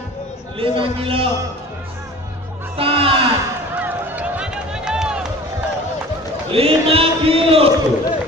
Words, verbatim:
lima kilo start lima kilo